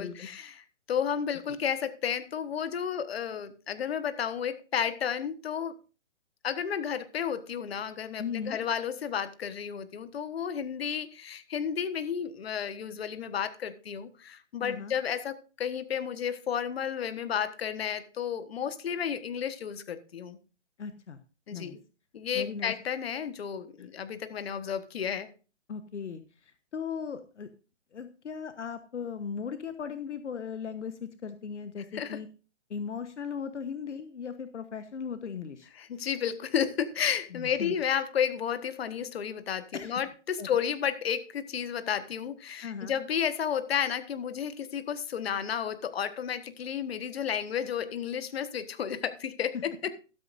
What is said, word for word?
बिल्कुल। तो हम बिल्कुल कह सकते हैं तो वो जो अ, अगर मैं बताऊँ एक पैटर्न तो अगर मैं घर पे होती हूँ ना, अगर मैं अपने हुँ, घर वालों से बात कर रही होती हूँ, तो वो हिंदी हिंदी में ही अ, यूजुअली मैं बात करती हूँ। हाँ, बट हाँ। जब ऐसा कहीं पे मुझे फॉर्मल वे में बात करना है, तो मोस्टली मैं इंग्लिश यूज़ करती हूँ। अच्छा, जी, नाइस, ये एक वेरी नाइस। पैटर्न है जो अभी तक मैंने ऑब्ज़र्व किया है। ओके। तो अ अ, क्या आप मूड के अकॉर्डिंग भी बो लैंग्वेज स्विच करती हैं? जैसे कि इमोशनल हो तो हिंदी या फिर प्रोफेशनल हो तो इंग्लिश? जी, बिल्कुल। मेरी मैं आपको एक बहुत ही फ़नी स्टोरी बताती हूँ, नॉट स्टोरी बट एक चीज़ बताती हूँ। हाँ, हाँ। जब भी ऐसा होता है ना कि मुझे किसी को सुनाना हो तो ऑटोमैटिकली मेरी जो लैंग्वेज हो इंग्लिश में स्विच हो जाती है।